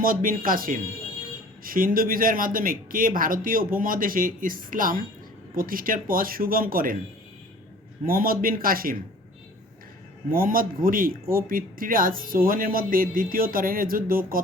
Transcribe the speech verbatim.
মোহাম্মদ বিন কাসিম। সিন্ধু বিজয়ের মাধ্যমে কে ভারতীয় উপমহাদেশে ইসলাম প্রতিষ্ঠার পথ সুগম করেন? মোহাম্মদ বিন কাসিম। মোহাম্মদ ঘুরি ও পৃথ্বীরাজ চৌহানের মধ্যে দ্বিতীয় তরাইনের যুদ্ধ